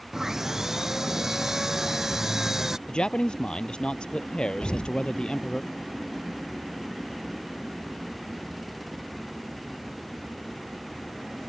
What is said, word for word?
The Japanese mind does not split hairs as to whether the emperor